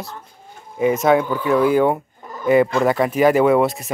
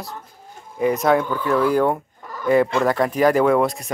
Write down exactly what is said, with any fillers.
Eh, ¿Saben por qué lo digo? Eh, por la cantidad de huevos que está